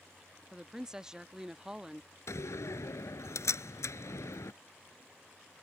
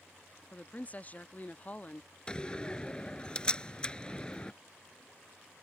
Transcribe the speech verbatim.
for the Princess Jacqueline of Holland.